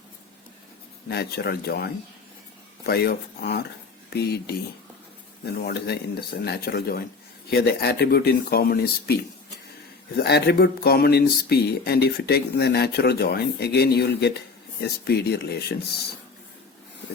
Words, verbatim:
natural join pi of r p d. Then what is the in this natural join? Here the attribute in common is p. If the attribute common is p, and if you take the natural join, again you will get S P D relations.